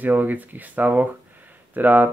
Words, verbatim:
fyziologických stavoch. Teda